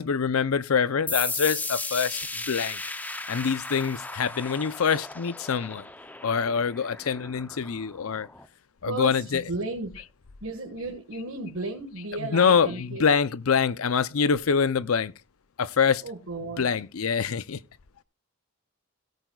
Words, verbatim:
but remembered forever. The answer is a first blank. And these things happen when you first meet someone, or or go attend an interview, or or go on a date. Blank. You, you, you mean blank? B L I N K? No, blank, blank. I'm asking you to fill in the blank. A first oh, blank. Yeah.